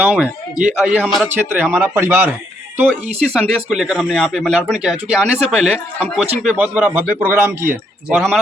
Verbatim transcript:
गाँव है, ये ये हमारा क्षेत्र है, हमारा परिवार है। तो इसी संदेश को लेकर हमने यहाँ पे माल्यार्पण किया है। चूँकि आने से पहले हम कोचिंग पे बहुत बड़ा भव्य प्रोग्राम किए और हमारा